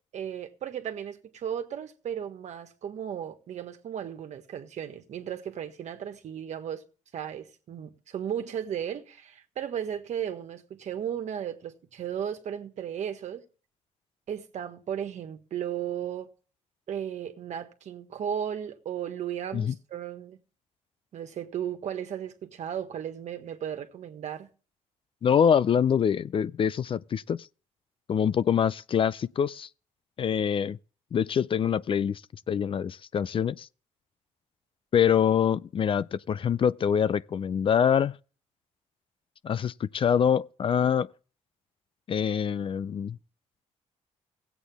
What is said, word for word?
eh, porque también escucho otros, pero más como, digamos, como algunas canciones, mientras que Frank Sinatra sí, digamos, o sea, es, mm, son muchas de él, pero puede ser que de uno escuche una, de otro escuche dos, pero entre esos están, por ejemplo, eh, Nat King Cole o Louis Ujú. Armstrong. No sé tú cuáles has escuchado, cuáles me, me puedes recomendar. No, hablando de, de, de esos artistas, como un poco más clásicos, eh, de hecho tengo una playlist que está llena de esas canciones, pero mira, te- por ejemplo, te voy a recomendar, ¿has escuchado a... em,